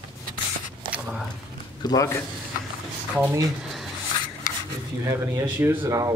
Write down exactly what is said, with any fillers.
Uh, good luck. Call me if you have any issues, and I'll